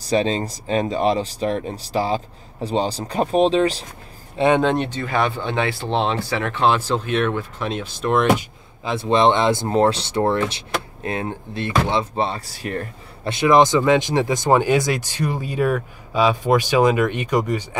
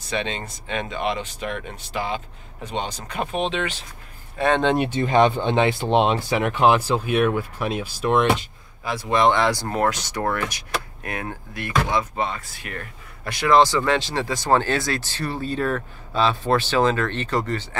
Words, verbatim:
settings and the auto start and stop, as well as some cup holders. And then you do have a nice long center console here with plenty of storage, as well as more storage in the glove box here. I should also mention that this one is a two liter uh, four cylinder EcoBoost